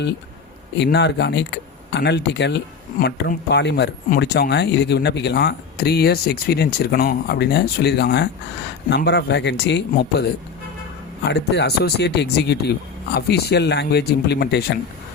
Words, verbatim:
Inorganic, analytical மற்றும் polymer முடித்தவங்க இதுக்கு விண்ணப்பிக்கலாம். த்ரீ இயர்ஸ் எக்ஸ்பீரியன்ஸ் இருக்கணும் அப்படின்னு சொல்லியிருக்காங்க. நம்பர் ஆஃப் வேகன்சி முப்பது. அடுத்து associate executive, official language implementation